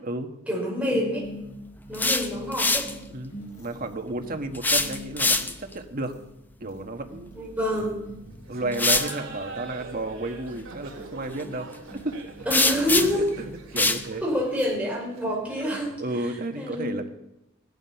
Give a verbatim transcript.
Ừ. Kiểu nó mềm ấy, nó mềm, nó ngọt ấy. Ừ. Mà khoảng độ bốn trăm nghìn một cân đấy, nghĩ là vẫn chấp nhận được. Kiểu nó vẫn... Vâng. Loè loè lên mặt bảo tao đang ăn bò quay bu thì chắc là cũng không ai biết đâu. Kiểu như thế. Không có tiền để ăn bò kia. Ừ, thế thì có thể là